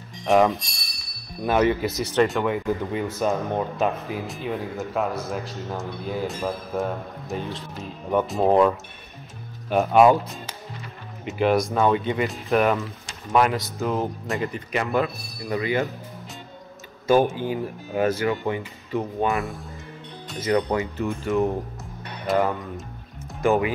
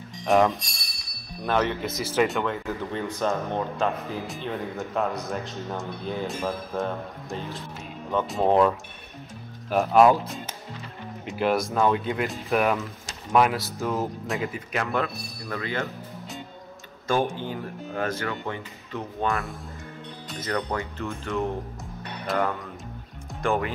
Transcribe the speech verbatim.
Um, now you can see straight away that the wheels are more tucked in, even if the car is actually now in the air, but uh, they used to be a lot more uh, out, because now we give it um, minus two negative camber in the rear, toe in uh, zero point two one, zero point two two um, toe in.